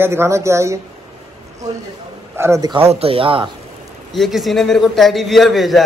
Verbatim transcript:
क्या दिखाना क्या है ये? अरे दिखाओ तो यार, ये किसी ने मेरे को टेडी बियर भेजा है।